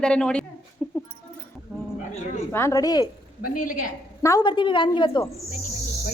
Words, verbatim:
ಇದಾರೆ ನೋಡಿ. Van ready, ಬನ್ನಿ ಇಲ್ಲಿಗೆ. ನಾವು ಬರ್ತೀವಿ ವ್ಯಾನ್ಗೆ ಇವತ್ತು.